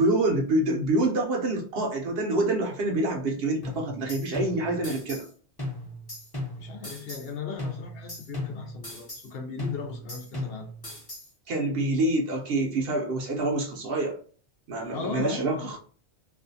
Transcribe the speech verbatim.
بيقول بي- بيقول ده هو ده القائد، هو ده اللي هو ده اللي حرفيا بيلعب بالجرينتا فقط لا غير، مفيش اي حاجه ثانيه غير كده. مش عارف يعني، انا لا انا بصراحه بحس بيول كان احسن من راموس، وكان بيليد راموس كمان في كاس العالم. كان بيليد اوكي في فرق، وساعتها راموس كان صغير، ما ما ما- اه مالناش اه علاقه.